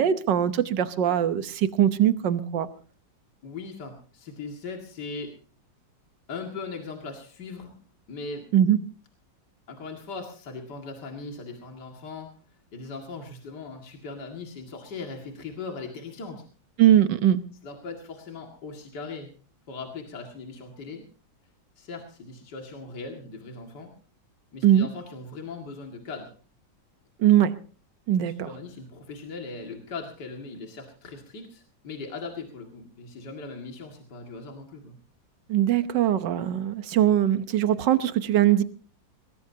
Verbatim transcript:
Enfin, toi, tu perçois, heu, ces contenus comme quoi? Oui, enfin, C T sept, c'est un peu un exemple à suivre, mais Mmh mh. encore une fois, ça dépend de la famille, ça dépend de l'enfant. Il y a des enfants, justement, un super nanny, c'est une sorcière, elle fait très peur, elle est terrifiante. Mmh, mmh mh. Ça doit pas être forcément aussi carré. Faut rappeler que ça reste une émission de télé. Certes, c'est des situations réelles, de vrais enfants, mais c'est des Mmh. enfants qui ont vraiment besoin de cadre. Mouais, Une super d'accord. nanny, c'est une professionnelle et le cadre qu'elle met, il est certes très strict, mais il est adapté pour le coup et c'est jamais la même mission, c'est pas du hasard non plus, quoi. D'accord, heu, si on si je reprends tout ce que tu viens de di